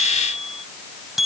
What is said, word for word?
(no speech)